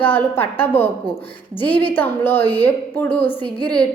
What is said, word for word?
పట్టబోకు. జీవితంలో ఎప్పుడు సిగరెట్